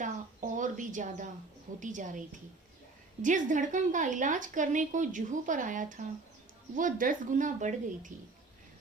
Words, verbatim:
उत्सुकता और भी ज़्यादा होती जा रही थी। जिस धड़कन का इलाज करने को जुहू पर आया था वो दस गुना बढ़ गई थी।